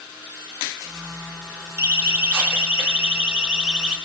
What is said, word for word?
(no speech)